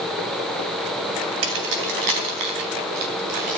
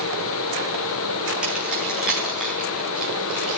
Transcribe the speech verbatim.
(no speech)